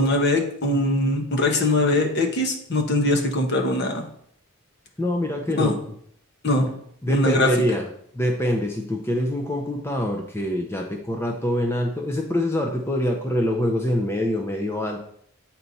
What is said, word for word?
nueve, un Ryzen nueve X, no tendrías que comprar una, No, mira que no. no, no, una gráfica. Dependería, depende. Si tú quieres un computador que ya te corra todo en alto, ese procesador te podría correr los juegos en medio, medio alto.